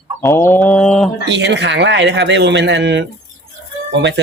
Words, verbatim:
โอ้อีเห็นขางไล่นะครับได้โมเมนต์อันโมเมนต์